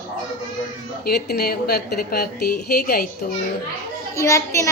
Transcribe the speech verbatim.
ಇವತ್ತಿನ birthday party ಹೇಗಾಯಿತು? ಇವತ್ತಿನ